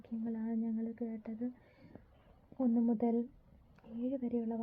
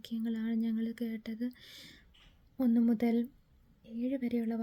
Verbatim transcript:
വാക്യങ്ങളാണ് ഞങ്ങൾ കേട്ടത്. ഒന്ന് മുതൽ ഏഴ് വരെയുള്ള